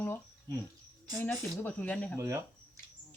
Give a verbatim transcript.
เนาะอืมไม่น่าจิ้มก็บอกทุเรียนเลยค่ะหมดแล้ว